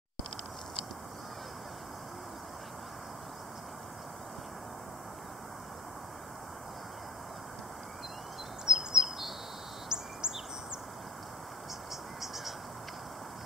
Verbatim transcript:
(no speech)